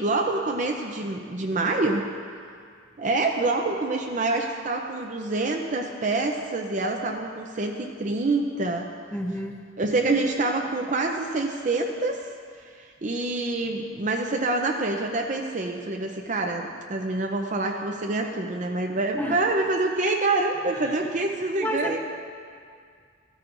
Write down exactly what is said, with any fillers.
logo no começo de, de maio, é, logo no começo de maio, eu acho que você estava com duzentas peças e elas estavam com cento e trinta. Uhum. Eu sei que a gente estava com quase seiscentas, e... mas você estava na frente. Eu até pensei, falei assim, cara, as meninas vão falar que você ganha tudo, né? Mas vai, vai fazer o quê, cara? Vai fazer o quê se você ganha?